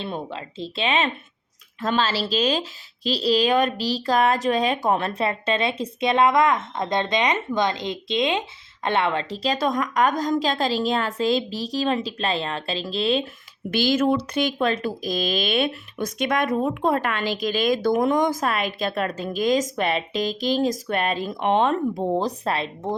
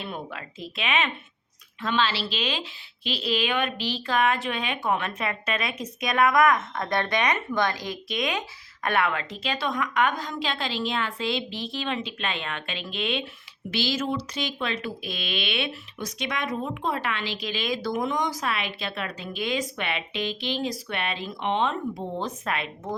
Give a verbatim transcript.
होगा, ठीक है। हम मानेंगे कि ए और बी का जो है कॉमन फैक्टर है किसके अलावा, अदर देन वन, एक के अलावा, ठीक है। तो हाँ अब हम क्या करेंगे, यहाँ से बी की मल्टीप्लाई यहाँ करेंगे, B root three equal to ए, उसके बाद रूट को हटाने के लिए दोनों साइड क्या कर देंगे, square, taking squaring on both side, both